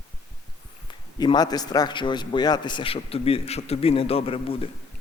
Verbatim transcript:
І мати страх чогось, боятися, що тобі, що тобі недобре буде.